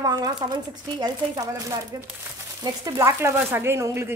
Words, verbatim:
வாங்கலாம் seven sixty L size அவைலபிளா இருக்கு. நெக்ஸ்ட் Black Lovers again உங்களுக்கு